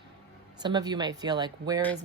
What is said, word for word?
Some of you might feel like, where is